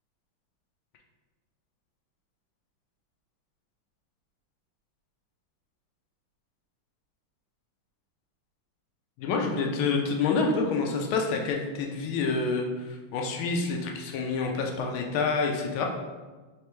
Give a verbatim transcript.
Dis-moi, je voulais te, te demander un peu comment ça se passe, la qualité de vie euh, en Suisse, les trucs qui sont mis en place par l'État, et cetera.